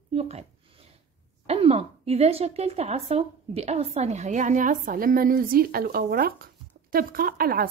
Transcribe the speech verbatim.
يقال. أما إذا شكلت عصا بأغصانها، يعني عصا لما نزيل الأوراق تبقى العصا.